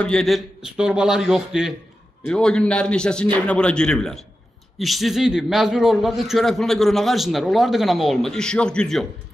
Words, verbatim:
Yedir, torbalar yoktu. E, o günlerin işçisinin evine bura giriblər. İşsiziydi, məcbur olurlardı, çörək puluna görə nə qarşısınlar. Onlar da qınama olmaz, iş yok, güc yok.